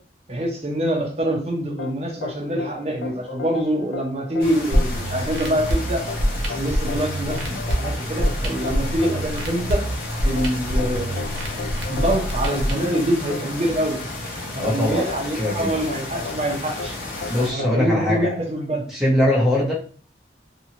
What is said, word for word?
بحيث اننا نختار الفندق المناسب عشان نلحق نحجز، عشان برضه لما تيجي الاجازه بقى تبدا، احنا لسه دلوقتي في امتحانات وكده، لما تيجي الاجازه تبدا الضغط على الفنان دي هيبقى كبير قوي. اه طبعا كده كده. ما يلحقش ما يلحقش. بص هقول لك على حاجه، تسيب لي انا الحوار ده